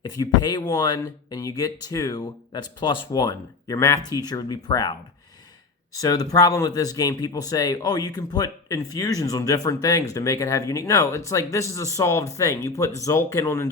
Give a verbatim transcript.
If you pay one and you get two, that's plus one. Your math teacher would be proud. So the problem with this game, people say, oh, you can put infusions on different things to make it have unique. No, it's like this is a solved thing. You put Zolkin on